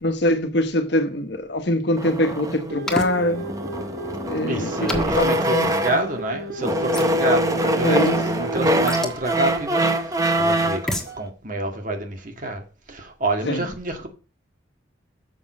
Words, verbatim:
Não sei, depois se até, ao fim de quanto tempo é que vou ter que trocar. É, Isso sim, como é que for carregado, não é? Se ele for carregado, então é mais ultra rápido, como é óbvio, vai danificar. Olha, sim. mas a minha